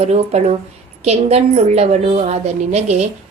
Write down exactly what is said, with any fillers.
ಸ್ವರೂಪನು ಕೆಂಗಣ್ಣುಳ್ಳವನು ಆದ ನಿನಗೆ